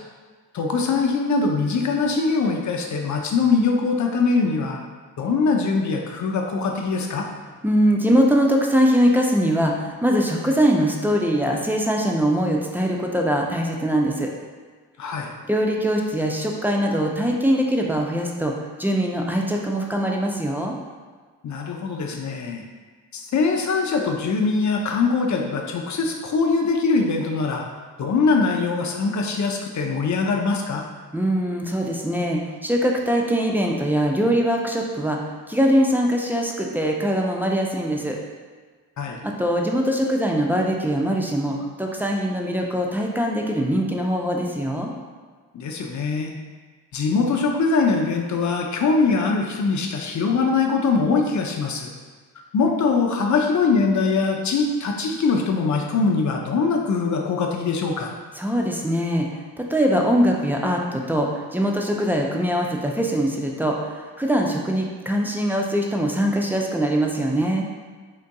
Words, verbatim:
特産品など身近な資源を生かして町の魅力を高めるには、どんな準備や工夫が効果的ですか？うん、地元の特産品を生かすには、まず食材のストーリーや生産者の思いを伝えることが大切なんです。はい。料理教室や試食会などを体験できる場を増やすと、住民の愛着も深まりますよ。なるほどですね。生産者と住民や観光客が直接交流できるイベントなら、どんな内容が参加しやすくて盛り上がりますか？うーん、そうですね。収穫体験イベントや料理ワークショップは気軽に参加しやすくて会話も生まれやすいんです。はい。あと、地元食材のバーベキューやマルシェも特産品の魅力を体感できる人気の方法ですよ。ですよね。地元食材のイベントは興味がある人にしか広がらないことも多い気がします。もっと幅広い年代や地他地域の人も巻き込むにはどんな工夫が効果的でしょうか？そうですね。例えば音楽やアートと地元食材を組み合わせたフェスにすると、普段食に関心が薄い人も参加しやすくなりますよね。